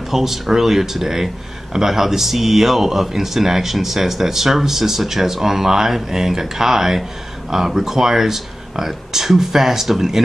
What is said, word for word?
Post earlier today about how the C E O of Instant Action says that services such as OnLive and Gaikai uh, requires uh, too fast of an internet